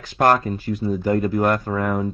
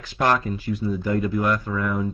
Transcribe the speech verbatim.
X-Pac and using the W W F around